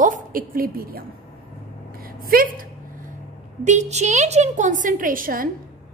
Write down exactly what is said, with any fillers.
of equilibrium. Fifth, the change in concentration